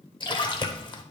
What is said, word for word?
(no speech)